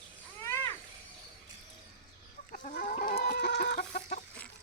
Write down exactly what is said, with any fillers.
(no speech)